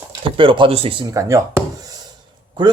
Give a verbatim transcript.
택배로 받을 수 있으니까요.